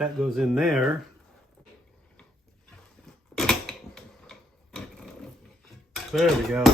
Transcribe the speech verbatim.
That goes in there. There we go.